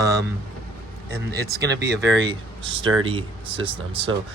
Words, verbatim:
Um, and it's going to be a very sturdy system. So